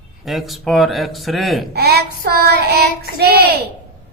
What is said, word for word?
X for X-ray. X for X-ray.